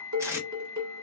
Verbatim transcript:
(no speech)